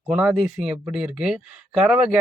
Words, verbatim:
குணாதிசயம் எப்படி இருக்குது, கறவை